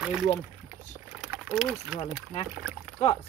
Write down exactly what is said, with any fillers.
โดยรวมโอ้สุดยอดเลยนะก็